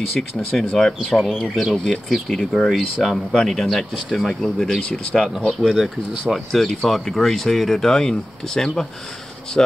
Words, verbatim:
fifty-six, and as soon as I open the throttle a little bit, it'll be at fifty degrees. Um, I've only done that just to make it a little bit easier to start in the hot weather, because it's like thirty-five degrees here today in December.